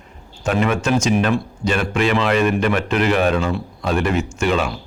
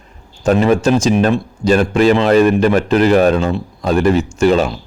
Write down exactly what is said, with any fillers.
തണ്ണിമത്തൻ ചിഹ്നം ജനപ്രിയമായതിൻ്റെ മറ്റൊരു കാരണം അതിലെ വിത്തുകളാണ്.